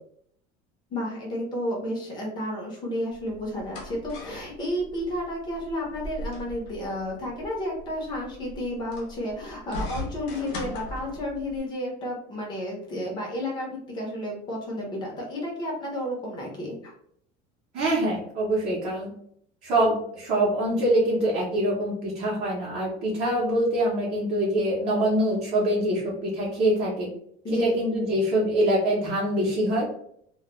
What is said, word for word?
বাহ! এটাই তো বেশ আ দারুণ। শুনেই আসলে বোঝা যাচ্ছে। তো এই পিঠাটা কি আসলে আপনাদের আ মানে দে আ থাকে না যে একটা সাংস্কৃতিক বা হচ্ছে আ অঞ্চল ভেদে বা কালচার ভেদে যে একটা মানে তে বা এলাকার ভিত্তিক আসলে পছন্দের পিঠা। তো এটা কি আপনাদের ওরকম নাকি? হ্যাঁ, হ্যাঁ, অবশ্যই। কারণ সব, সব অঞ্চলে কিন্তু একই রকম পিঠা হয় না। আর পিঠা বলতে আমরা কিন্তু ওই যে নবান্ন উৎসবে যেসব পিঠা খেয়ে থাকি, জি। সেটা কিন্তু যেসব এলাকায় ধান বেশি হয়